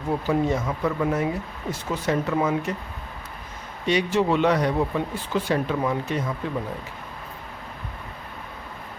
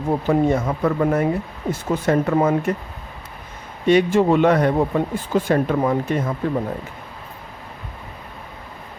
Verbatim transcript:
वो अपन यहाँ पर बनाएंगे, इसको सेंटर मान के। एक जो गोला है वो अपन इसको सेंटर मान के यहाँ पे बनाएंगे।